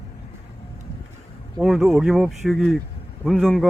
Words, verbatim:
오늘도 어김없이 여기 군성강